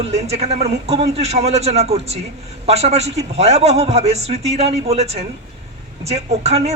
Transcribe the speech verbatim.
বললেন, যেখানে আমরা মুখ্যমন্ত্রীর সমালোচনা করছি, পাশাপাশি কি ভয়াবহভাবে স্মৃতি ইরানি বলেছেন যে ওখানে